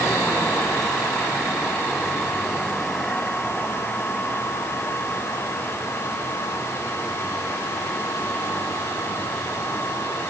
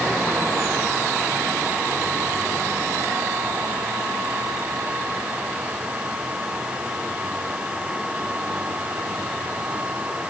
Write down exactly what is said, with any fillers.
(no speech)